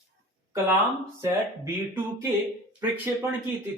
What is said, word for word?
Kalam set B to के प्रक्षेपण की तिथि